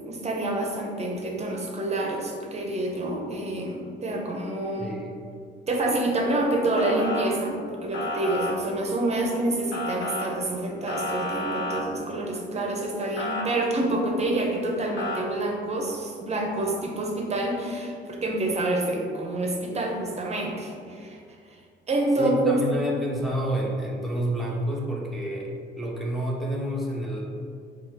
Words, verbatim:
estaría bastante entre tonos claros, creería yo. Eh, te da como, te facilita primero que todo la limpieza, porque lo que te digo son zonas húmedas que necesitan estar desinfectadas todo el tiempo, entonces colores claros está bien, pero tampoco te diría que totalmente blancos, blancos tipo hospital, porque empieza a verse como un hospital justamente. Sí, yo Entonces, también había pensado en, en tonos blancos porque lo que no tenemos en el